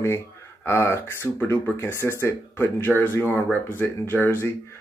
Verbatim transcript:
me. Uh, super duper consistent, putting Jersey on, representing Jersey.